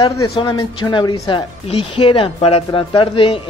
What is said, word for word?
de solamente echar una brisa ligera para tratar de